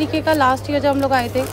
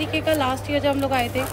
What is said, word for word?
देखिएगा last year जब हम लोग आए थे